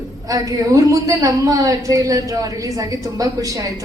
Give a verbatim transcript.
ಹಾಗೆ ಅವ್ರ ಮುಂದೆ ನಮ್ಮ ಟ್ರೈಲರ್ ರಿಲೀಸ್ ಆಗಿ ತುಂಬಾ ಖುಷಿ ಆಯ್ತು.